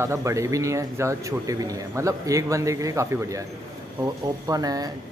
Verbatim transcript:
ज़्यादा बड़े भी नहीं है, ज़्यादा छोटे भी नहीं है, मतलब एक बंदे के लिए काफ़ी बढ़िया है। और ओपन है,